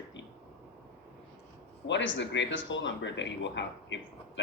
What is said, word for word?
fifteen. What is the greatest whole number that you will have if